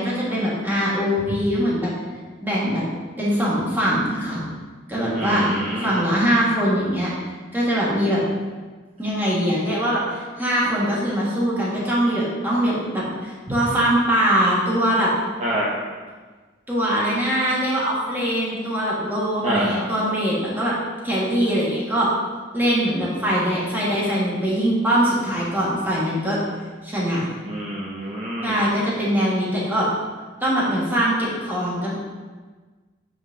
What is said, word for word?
ก็จะเป็นแบบ อาร์ โอ วี เหมือนแบบแบ่งแบบเป็นสองฝั่งค่ะก็แบบว่าฝั่งละห้าคนอย่างเงี้ยก็จะแบบมีแบบยังไงเดียเรียกว่าแบบห้าคนก็คือมาสู้กันก็ต้องมีแบบต้องแบบแบบตัวฟาร์มป่าตัวแบบอ่าตัวอะไรนะเรียกว่าออฟเลนตัวแบบโลอะไรเงี้ยตัวเมจแล้วก็แบบแครี่อะไรเงี้ยก็เล่นเหมือนแบบฝ่ายใดฝ่ายใดฝ่ายหนึ่งไปยิงป้อมสุดท้ายก่อนฝ่ายนั้นก็ชนะอืมใช่ก็จะเป็นแนวนี้แต่ก็ต้องแบบเหมือนฟาร์มเก็บของกับ